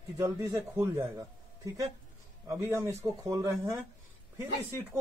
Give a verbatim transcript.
कि जल्दी से खुल जाएगा। ठीक है, अभी हम इसको खोल रहे हैं। फिर इस सीट को